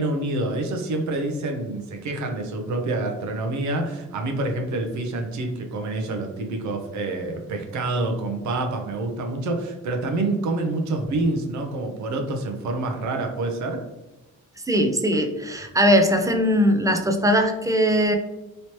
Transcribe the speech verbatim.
Reino Unido, ellos siempre dicen, se quejan de su propia gastronomía. A mí, por ejemplo, el fish and chips que comen ellos, los típicos eh, pescado con papas, me gusta mucho, pero también comen muchos beans, ¿no? Como porotos en formas raras, ¿puede ser? Sí, sí. A ver, se hacen las tostadas que